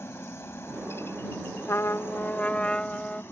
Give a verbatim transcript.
(no speech)